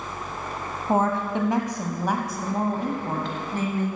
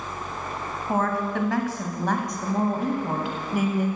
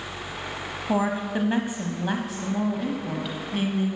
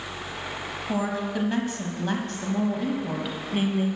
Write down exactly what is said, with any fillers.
Or the Mexican lacks the moral import, namely